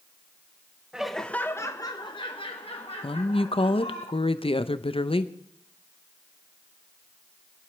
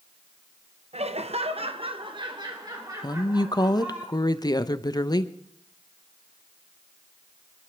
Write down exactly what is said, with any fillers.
Fun, you call it? Queried the other bitterly.